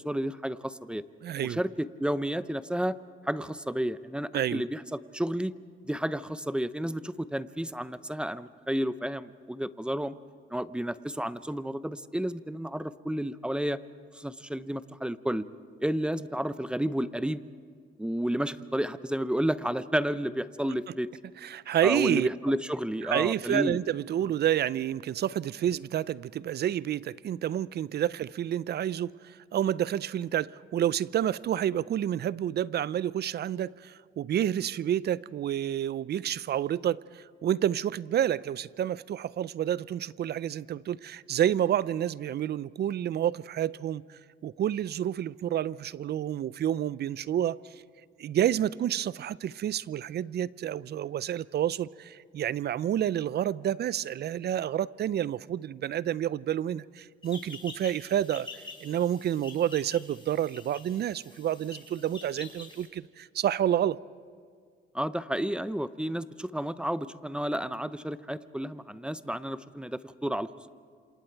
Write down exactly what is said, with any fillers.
صوري دي حاجة خاصة بيّا، أيوه. مشاركة يومياتي نفْسها حاجة خاصة بيّا، إن أنا أحكي اللي أيوه. بيحصل في شغلي دي حاجة خاصة بيّا، في ناس بتشوفه تنفيس عن نفْسها أنا متخيّل وفاهم وجهة نظرهم إن هو بينفّسوا عن نفْسهم بالموضوع ده، بس إيه لازمة إن أنا أعرّف كل اللي حواليّا خصوصًا السوشيال دي مفتوحة للكل، إيه لازمة أعرّف الغريب والقريب واللي ماشي في الطريق حتى زي ما بيقول لك على اللي أنا اللي بيحصل لي في بيتي، أو اللي حقيقي، بيحصل لي في شغلي آه، حقيقي فعلًا اللي فليه؟ أنت بتقوله ده، يعني يمكن صفحة الفيس بتاعتك بتبقى زي بيتك، أنت ممكن تدخّل فيه اللي أنت عايزه أو ما تدخّلش فيه اللي أنت عايزه، ولو سِبتها مفتوحة يبقى كل من هَب ودَب عمّال يخش عندك وبيهرس في بيتك و وبيكشف عورتك وأنت مش واخد بالك، لو سِبتها مفتوحة خالص وبدأت تنشر كل حاجة زي أنت بتقول، زي ما بعض الناس بيعملوا إن كل مواقف حياتهم وكل الظروف اللي بتمُر عليهم في شغلهم وفي يومهم بينشروها، جايز ما تكونش صفحات الفيس والحاجات ديّة أو ز أو وسائل التواصل يعني معمولة للغرض ده بس، لها لها أغراض تانية المفروض البني آدم ياخد باله منها، ممكن يكون فيها إفادة، إنما ممكن الموضوع ده يسبب ضرر لبعض الناس، وفي بعض الناس بتقول ده متعة زي أنت ما بتقول كده، صح والّا غلط؟ آه، ده حقيقي أيوه، في ناس بتشوفها متعة وبتشوفها إن هو لأ، أنا عادي أشارك حياتي كلّها مع الناس، مع إن أنا باشوف إن ده فيه خطورة على الخصوصية.